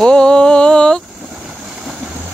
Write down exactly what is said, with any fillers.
ओ